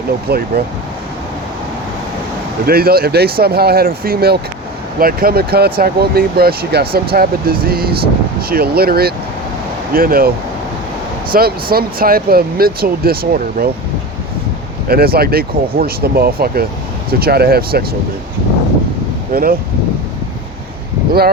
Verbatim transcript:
No play, bro. If they if they somehow had a female like come in contact with me, bro, she got some type of disease, she illiterate, you know, some some type of mental disorder, bro. And it's like they coerce the motherfucker to try to have sex with me, you know.